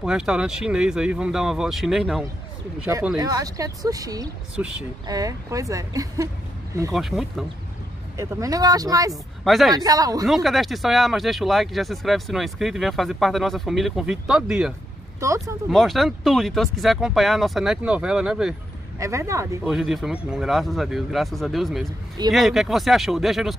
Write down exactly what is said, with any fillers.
Um restaurante chinês aí, vamos dar uma volta. Chinês não, japonês. Eu, eu acho que é de sushi. Sushi. É, pois é. Não gosto muito não. Eu também não gosto, não mais. Não. Mas é isso. Um. Nunca deixe de sonhar, mas deixa o like, já se inscreve se não é inscrito e venha fazer parte da nossa família com vídeo todo dia. Todo santo dia. Mostrando tudo. Então se quiser acompanhar a nossa net novela, né, Bê? É verdade. Hoje o dia foi muito bom, graças a Deus, graças a Deus mesmo. E, e aí, vou... o que é que você achou? Deixa nos